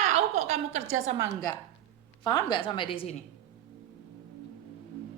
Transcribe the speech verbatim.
tahu kok kamu kerja sama enggak. Paham nggak sampai di sini?